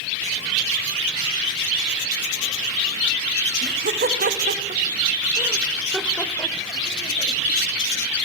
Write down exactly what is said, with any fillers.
(no speech)